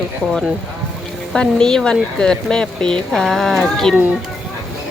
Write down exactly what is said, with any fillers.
ทุกคนวันนี้วันเกิดแม่ปีค่ะกิน